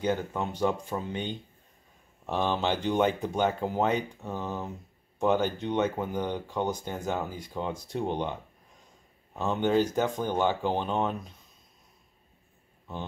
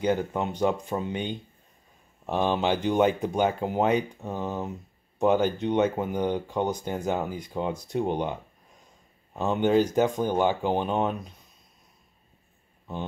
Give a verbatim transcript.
get a thumbs up from me. Um, I do like the black and white, um, but I do like when the color stands out in these cards too a lot. Um, there is definitely a lot going on.